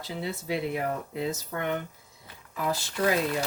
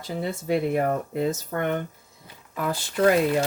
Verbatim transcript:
Watching this video is from Australia.